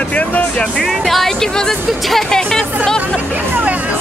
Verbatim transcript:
¿Y a ti? Ay, ¿qué vas a escuchar eso?